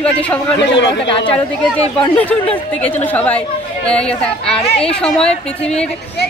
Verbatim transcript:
চারিদিকে যে বন্যা থেকে গেছিল সবাই, আর এই সময় পৃথিবীর